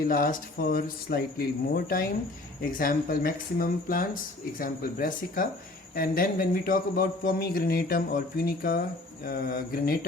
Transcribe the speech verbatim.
last for slightly more time. Example, maximum plants, example, brassica. And then when we talk about Pomigranatum or Punica uh, granatum,